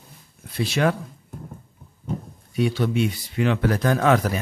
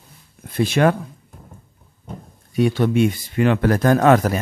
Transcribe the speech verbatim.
فيشر في طبيب سبينوبلاتان ارتري